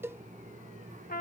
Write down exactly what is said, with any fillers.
(no speech)